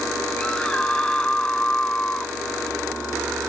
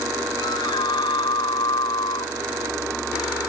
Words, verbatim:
(no speech)